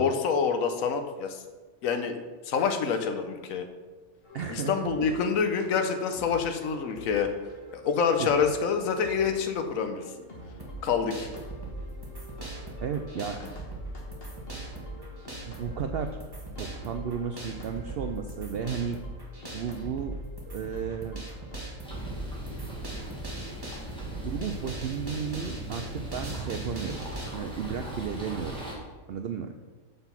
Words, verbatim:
Borsa orada sanat ya, yani savaş bile açılır ülkeye. İstanbul yıkındığı gün gerçekten savaş açılır ülkeye. O kadar çaresiz kalır. Zaten iletişim de kuramıyoruz. Kaldık. Evet yani bu kadar kan duruma sürüklenmiş olması ve hani bu bu e, durumun vahimliğini artık ben şey yapamıyorum. Yani idrak bile edemiyorum. Anladın mı?